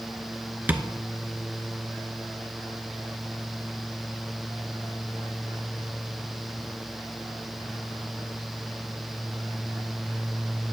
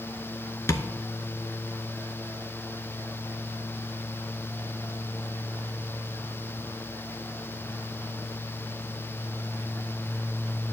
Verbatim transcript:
(no speech)